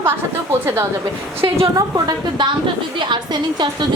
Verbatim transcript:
বাসাতেও পৌঁছে দেওয়া যাবে। সেই জন্য প্রোডাক্টের দামটা যদি আর সেলিং চার্জটা